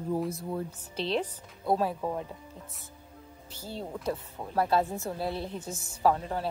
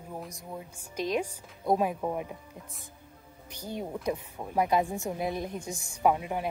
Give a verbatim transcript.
rosewood stays. Oh my god, it's beautiful. My cousin Sunil, he just found it on